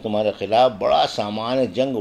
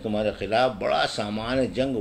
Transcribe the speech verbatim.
तुम्हारे खिलाफ बड़ा सामान जंग